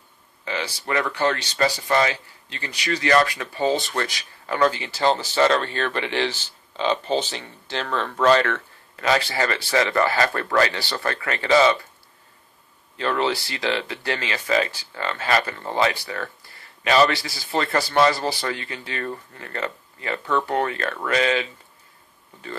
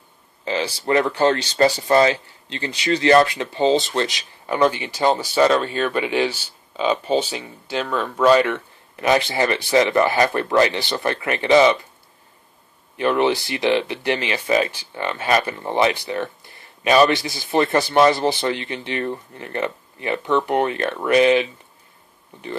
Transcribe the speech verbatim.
uh, whatever color you specify. You can choose the option to pulse, which I don't know if you can tell on the side over here, but it is uh, pulsing dimmer and brighter. And I actually have it set about halfway brightness, so if I crank it up, you'll really see the, the dimming effect um, happen on the lights there. Now obviously this is fully customizable, so you can do, you know, you got a, you got a purple, you got red, we'll do